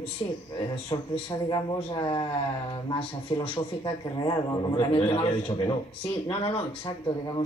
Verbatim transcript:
Sí, eh, sorpresa, digamos, eh, más filosófica que real, ¿no? Como también había dicho que no. Sí, no, no, no, exacto, digamos.